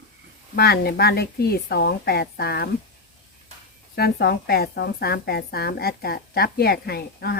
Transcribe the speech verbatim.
บ้านเนี่ยบ้านเลขที่สองแปดสามส่วนสองแปดสองสามแปดสามแอดกะจับแยกให้เนาะ